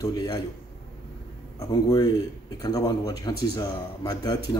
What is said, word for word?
tole yayo abongoe ekanga bantu wajihantiza madati na